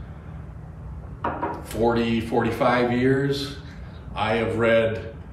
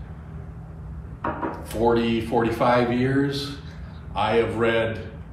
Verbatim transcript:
forty, forty-five years, I have read